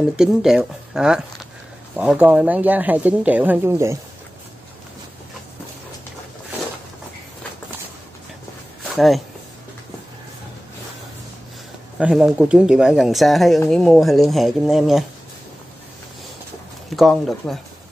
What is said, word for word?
hai mươi chín triệu đó. Bộ con này bán giá hai mươi chín triệu ha chú anh chị. Đây. Đó, thì mong cô chú anh chị bạn gần xa thấy ưng ý mua thì liên hệ cho anh em nha. Con được nè.